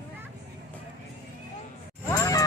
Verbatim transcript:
(no speech)